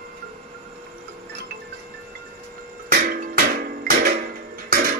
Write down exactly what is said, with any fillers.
(no speech)